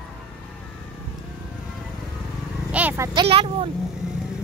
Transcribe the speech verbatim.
Eh, falta el árbol.